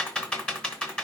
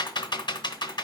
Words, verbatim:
(no speech)